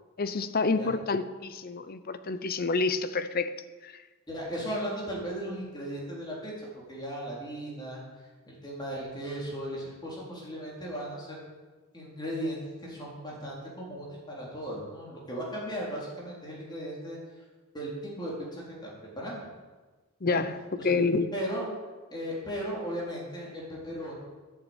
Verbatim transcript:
Eso está importantísimo, importantísimo. Listo, perfecto. Ya, eso hablando tal vez de los ingredientes de la pizza, porque ya la harina, el tema del queso y esas cosas posiblemente van a ser ingredientes que son bastante comunes para todas, ¿no? Lo que va a cambiar básicamente es el ingrediente del tipo de pizza que estás preparando, ¿ya? Ya, ok. Entonces, pero, eh, pero obviamente el pepperoni.